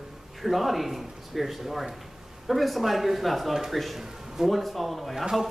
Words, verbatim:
you're not eating spiritually, are you? Remember, there's somebody here tonight that's not a Christian, the one that's fallen away. I hope